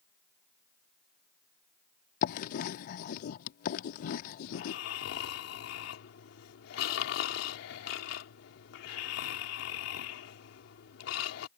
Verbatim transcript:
(no speech)